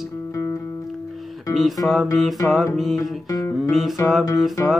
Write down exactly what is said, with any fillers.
Mi fa mi fa mi mi fa mi fa